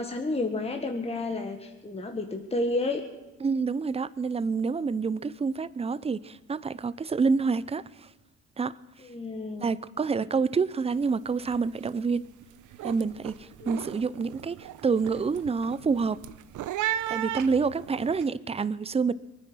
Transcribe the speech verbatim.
Sánh nhiều quá đâm ra là nó bị tự ti ấy. Ừm, đúng rồi đó, nên là nếu mà mình dùng cái phương pháp đó thì nó phải có cái sự linh hoạt á. Đó, Ừm, là có thể là câu trước so sánh nhưng mà câu sau mình phải động viên. Và mình phải mình sử dụng những cái từ ngữ nó phù hợp. Tại vì tâm lý của các bạn rất là nhạy cảm, hồi xưa mình